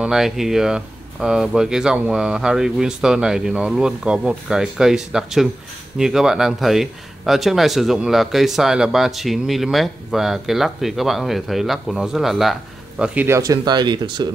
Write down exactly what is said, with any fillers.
Hôm nay thì uh, uh, với cái dòng uh, Harley Winston này thì nó luôn có một cái case đặc trưng như các bạn đang thấy. uh, Chiếc này sử dụng là cây size là ba mươi chín mi li mét và cái lắc thì các bạn có thể thấy lắc của nó rất là lạ. Và khi đeo trên tay thì thực sự